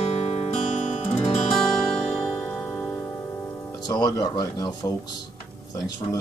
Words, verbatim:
That's all I got right now, folks. Thanks for listening.